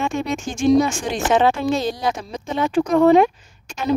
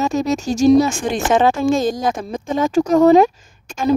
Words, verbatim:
ቤት ሂጂና ስሪ ሰራተኛ የላትም የምትላችሁ ከሆነ ቀን